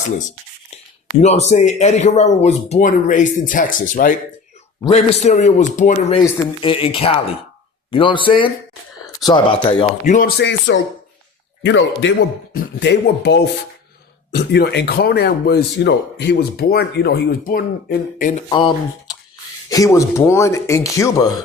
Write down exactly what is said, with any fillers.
wrestlers. You know what I'm saying? Eddie Guerrero was born and raised in Texas, right? Rey Mysterio was born and raised in, in, in Cali. You know what I'm saying? Sorry about that, y'all. You know what I'm saying? So, you know, they were they were both, you know, and Konnan was, you know, he was born, you know, he was born in, in um, he was born in Cuba.